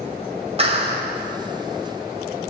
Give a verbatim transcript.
(no speech)